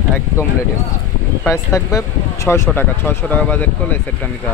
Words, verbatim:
একদম latest price থাকবে ছয়শো টাকা ছয়শো টাকা বাজেট করলে এই সেটটা নিতে